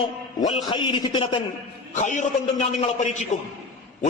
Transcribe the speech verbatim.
വൽ ഖൈരി ഫിത്നതൻ, ഖൈർ കൊണ്ടും ഞാൻ നിങ്ങളെ പരീക്ഷിക്കും.